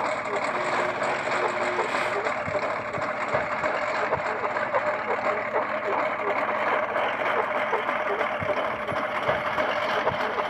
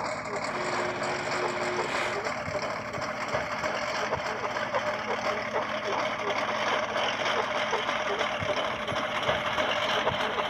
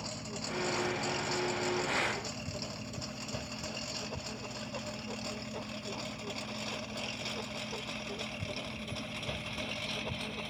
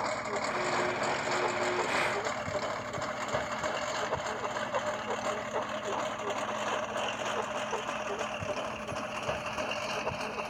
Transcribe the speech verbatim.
(no speech)